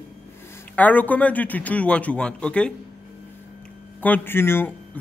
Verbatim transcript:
I recommend you to choose what you want, okay? Continue